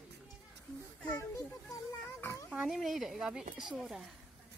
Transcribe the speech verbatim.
पानी में नहीं रहेगा, अभी सो रहा है।